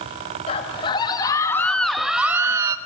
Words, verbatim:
(no speech)